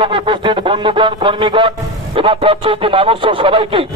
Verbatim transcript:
উপস্থিত বন্ধুগণ, কর্মীগণ এবং পথচলতি মানুষ সবাইকে